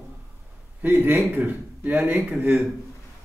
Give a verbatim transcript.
helt enkelt, i al enkelhed,